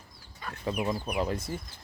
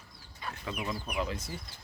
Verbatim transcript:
একটা দোকান খোলা পাইছি।